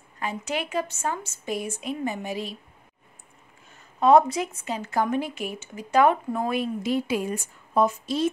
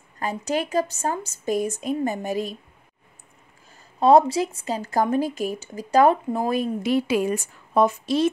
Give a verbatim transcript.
and take up some space in memory. Objects can communicate without knowing details of each